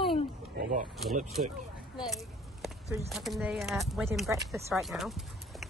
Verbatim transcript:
What about the lipstick? There we go. So we're just having the uh, wedding breakfast right now.